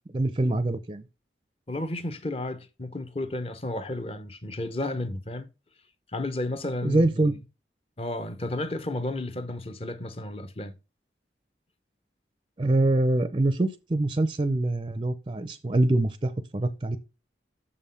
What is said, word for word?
ما دام الفيلم عجبك يعني. والله مفيش مشكلة عادي، ممكن ندخله تاني، أصلا هو حلو يعني، مش مش هيتزهق منه، فاهم؟ عامل زي زي مثلا. الفل. اه انت تابعت ايه في رمضان اللي فات ده، مسلسلات مثلا ولا افلام؟ آه انا شفت مسلسل آه، اللي هو بتاع اسمه قلبي ومفتاحه، اتفرجت عليه.